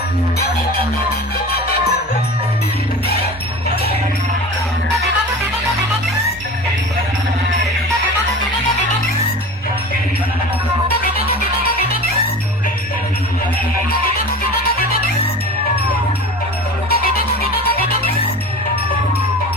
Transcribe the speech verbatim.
(no speech)